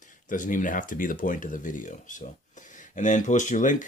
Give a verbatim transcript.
Doesn't even have to be the point of the video. So, and then post your link